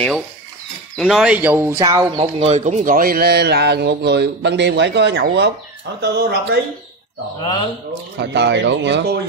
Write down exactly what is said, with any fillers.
Hiểu. Nói dù sao một người cũng gọi là một người ban đêm phải có nhậu không? Thôi tôi rập đi. Thôi trời đủ nữa.